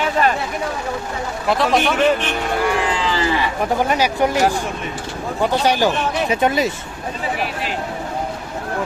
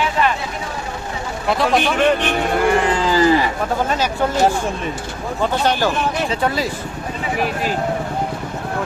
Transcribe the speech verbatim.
কত কত কত বললেন? একচল্লিশ। কত চাইলো? ছেচল্লিশ।